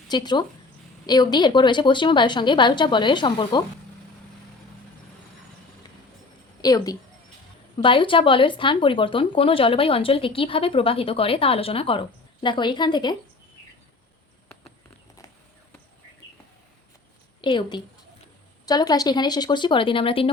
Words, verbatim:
চিত্র এই অবধি। এরপর রয়েছে পশ্চিমা বায়ুর সঙ্গে বায়ুচাপ বলয়ের সম্পর্ক এই অবধি। বায়ুচাপ বলয়ের স্থান পরিবর্তন কোনো জলবায়ু অঞ্চলকে কীভাবে প্রবাহিত করে তা আলোচনা করো। দেখো এইখান থেকে এই অবধি। চলো ক্লাসটি এখানে শেষ করছি। পরের দিন আমরা তিন